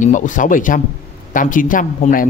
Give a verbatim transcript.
những mẫu sáu bảy trăm, tám chín trăm hôm nay em